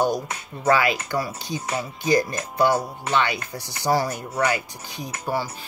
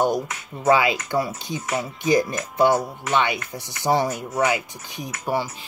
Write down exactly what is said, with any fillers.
Right, gonna keep on getting it for life. It's only right to keep on